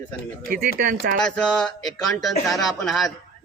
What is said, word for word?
किती टन चारा? एकावन्न टन चारा आपण हा